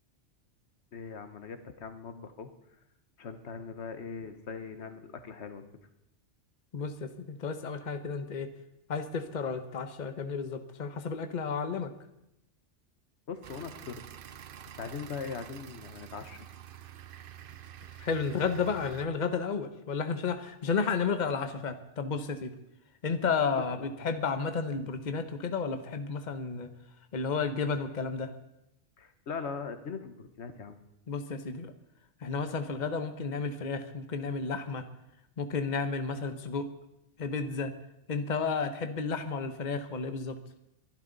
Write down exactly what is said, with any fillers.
ايه يا عم، انا جبتك يا عم المطبخ اهو عشان تعلمني بقى ايه ازاي نعمل اكله حلوه كده. بص يا سيدي، انت بس اول حاجه كده، انت ايه عايز تفطر ولا تتعشى ولا تعمل ايه بالظبط؟ عشان حسب الاكل هعلمك. بص، هو انا فطرت. بعدين بقى ايه عايزين نتعشى. حلو، نتغدى بقى، نعمل غدا الاول ولا احنا مش هنلحق مش هنلحق نعمل غدا على العشاء فعلا؟ طب بص يا سيدي، انت بتحب عامه البروتينات وكده ولا بتحب مثلا اللي هو الجبن والكلام ده؟ لا لا، اديني في البروتينات يا عم. بص يا سيدي بقى، احنا مثلا في الغدا ممكن نعمل فراخ، ممكن نعمل لحمه، ممكن نعمل مثلا سجق، بيتزا. انت بقى تحب اللحمه ولا الفراخ ولا ايه بالظبط؟